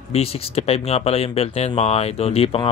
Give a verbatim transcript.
B sixty-five nga pala yung belt na yun mga idol. Hindi pa nga